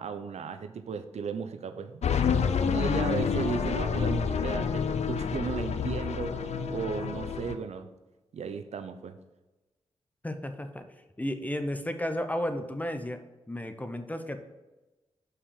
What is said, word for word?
a, una, a este tipo de estilo de música, pues. Y ella a veces dice, no, yo no la entiendo, o no sé, bueno, y ahí estamos, pues. Y, y en este caso, ah, bueno, tú me decías, me comentas que